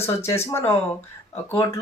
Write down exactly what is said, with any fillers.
వచ్చేసి మనం కోర్టులో